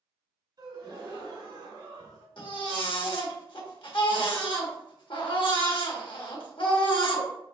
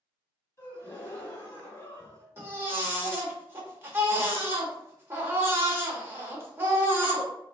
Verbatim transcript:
(no speech)